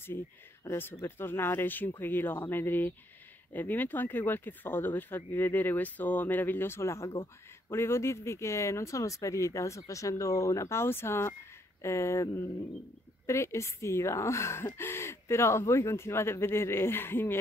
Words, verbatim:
Sì, adesso per tornare cinque chilometri. Eh, vi metto anche qualche foto per farvi vedere questo meraviglioso lago. Volevo dirvi che non sono sparita, sto facendo una pausa ehm, pre-estiva, però voi continuate a vedere i miei